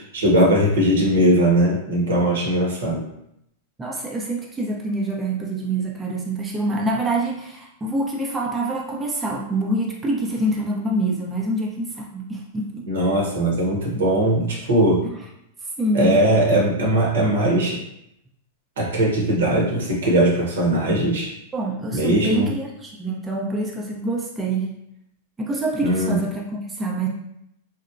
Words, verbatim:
Jogava R P G de mesa, né? Então eu acho engraçado. Nossa, eu sempre quis aprender a jogar R P G de mesa, cara. Eu sempre achei uma. Na verdade, o que me faltava era começar. Eu morria de preguiça de entrar em alguma mesa, mas um dia, quem sabe? Nossa, mas é muito bom. Tipo, é, Sim. é, é, ma- é mais a criatividade, você criar os personagens Bom, eu sou bem mesmo. criativa, então por isso que eu sempre gostei. É que eu sou preguiçosa Hum, pra começar, né?